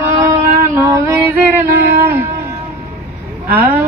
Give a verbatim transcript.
নবীজির নাম